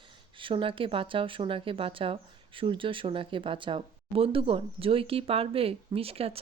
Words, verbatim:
সোনাকে বাঁচাও, সোনাকে বাঁচাও, সূর্য সোনাকে বাঁচাও। বন্ধুগণ, জয় কি পারবে? মিশকা